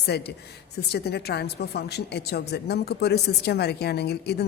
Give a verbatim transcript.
Set സിസ്റ്റത്തിൻ്റെ transfer function H of set. നമുക്കിപ്പോൾ ഒരു സിസ്റ്റം വരയ്ക്കുകയാണെങ്കിൽ ഇത്